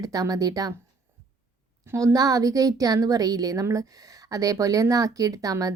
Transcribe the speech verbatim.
എടുത്താൽ മതി കേട്ടോ. ഒന്ന് ആവി കയറ്റുക എന്ന് പറയില്ലേ നമ്മൾ, അതേപോലെ ഒന്ന് ആക്കി എടുത്താൽ മതി.